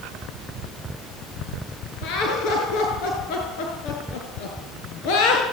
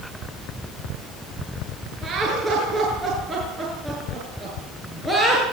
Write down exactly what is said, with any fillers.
(no speech)